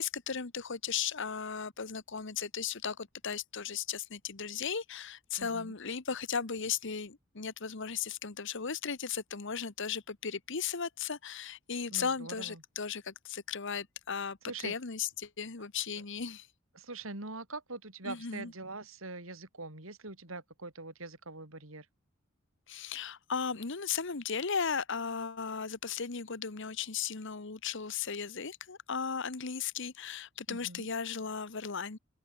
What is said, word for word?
с которым ты хочешь, а, познакомиться. И то есть вот так вот пытаюсь тоже сейчас найти друзей в Мгм. целом. Либо хотя бы, если нет возможности с кем-то вживую встретиться, то можно тоже попереписываться. И в Ну, целом тоже здорово. тоже как-то закрывает, а, Слушай, потребности в общении. слушай, ну а как вот у тебя обстоят Мгм. дела с э, языком? Есть ли у тебя какой-то вот языковой барьер? А, ну, на самом деле, а, за последние годы у меня очень сильно улучшился язык, а, английский, потому что Мгм. я жила в Ирландии.